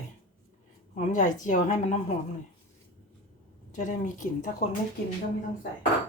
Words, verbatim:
หอมใหญ่เจียวให้มันน้ำหอมเลยจะได้มีกลิ่นถ้าคนไม่กินก็ไม่ต้องใส่